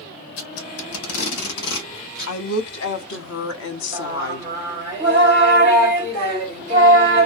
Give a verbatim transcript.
I looked after her and sighed.